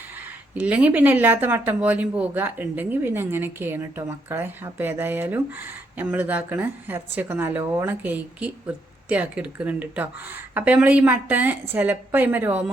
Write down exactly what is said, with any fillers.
ഇല്ലെങ്കിൽ പിന്നെ ഇല്ലാത്ത മട്ടൻ പോലെയും പോകുക, ഉണ്ടെങ്കിൽ പിന്നെ എങ്ങനെയൊക്കെയാണ് കേട്ടോ മക്കളെ. അപ്പോൾ ഏതായാലും നമ്മൾ ഇതാക്കണ ഇറച്ചിയൊക്കെ നല്ലോണം കേക്ക് വൃത്തിയാക്കി എടുക്കുന്നുണ്ട് കേട്ടോ. അപ്പോൾ നമ്മൾ ഈ മട്ടൻ ചിലപ്പോൾ അതിന്മേൽ രോമം